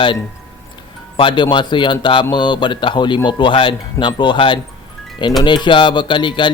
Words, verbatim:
Pada masa yang sama pada tahun lima puluhan, enam puluhan, Indonesia berkali-kali